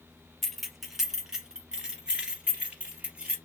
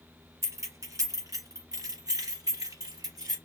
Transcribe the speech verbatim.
(no speech)